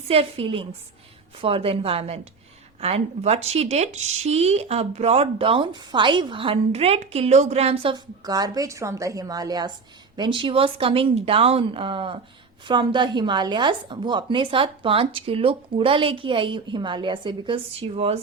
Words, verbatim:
sincere feelings for the environment. And what she did, she uh, brought down five hundred kilograms of garbage from the Himalayas. When she was coming down uh, from the Himalayas, वो अपने साथ पाँच kilo कूड़ा लेके आई हिमालय से, because she was